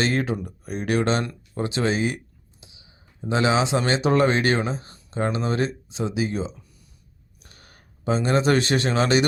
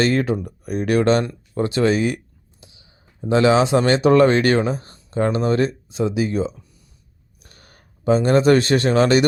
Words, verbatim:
വൈകിയിട്ടുണ്ട്, video ഇടാൻ കുറച്ച് വൈകി. എന്നാലും ആ സമയത്തുള്ള വീഡിയോ ആണ്, കാണുന്നവർ ശ്രദ്ധിക്കുക. അപ്പം അങ്ങനത്തെ വിശേഷങ്ങളാണ് ഇത്.